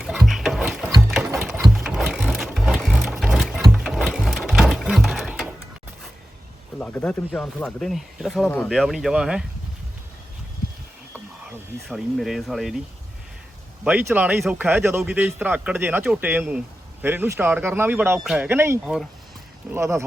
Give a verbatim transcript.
ਲੱਗਦਾ ਤੈਨੂੰ ਚਾਂਸ ਲੱਗਦੇ ਨੇ। ਇਹਦਾ ਸਾਲਾ ਬੋਲਿਆ ਵੀ ਨਹੀਂ ਜਮਾਂ ਹੈ। ਕਮਾਲ ਹੋ ਗਈ ਸਾਲੀ ਮੇਰੇ ਸਾਲੇ ਦੀ। ਬਾਈ ਚਲਾਣਾ ਹੀ ਸੌਖਾ ਹੈ, ਜਦੋਂ ਕਿਤੇ ਇਸ ਤਰ੍ਹਾਂ ਆਕੜ ਜੇ ਨਾ ਝੋਟੇ ਵਾਂਗੂ ਫਿਰ ਇਹਨੂੰ ਸਟਾਰਟ ਕਰਨਾ ਵੀ ਬੜਾ ਔਖਾ ਹੈ ਕਿ ਨਹੀਂ? ਹੋਰ ਲੱਗਦਾ